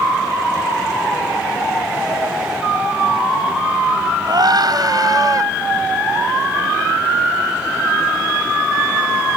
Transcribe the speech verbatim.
(no speech)